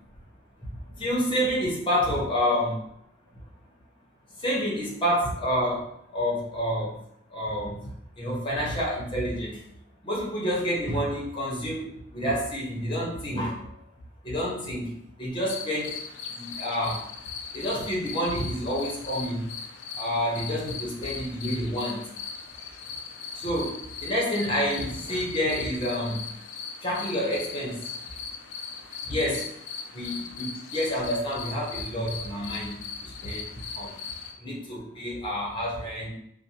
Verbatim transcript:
Feel saving is part of um, saving is part uh, of, of of you know financial intelligence. Most people just get the money, consume without saving. They don't think. They don't think. They just spend. Uh, they just feel the money is always coming. Uh, they just need to spend it the way they want. So the next thing I see there is um, tracking your expense. Yes, we, we yes I understand we have a lot on our mind to spend on. We need to pay our house rent,